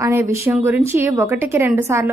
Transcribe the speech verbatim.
అనే విషయం గురించి ఒకటికి రెండు సార్లు